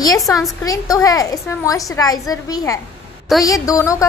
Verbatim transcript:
ये सनस्क्रीन तो है, इसमें मॉइस्चराइज़र भी है, तो ये दोनों का